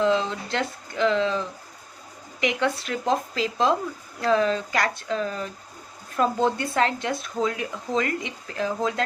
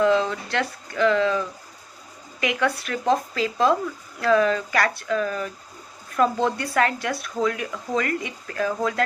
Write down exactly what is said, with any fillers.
uh, just uh, take a strip of paper, uh, catch uh, from both the side, just hold hold it uh, hold that